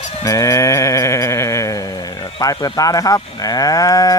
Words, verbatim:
นี่ปลายเปิดตานะครับแหม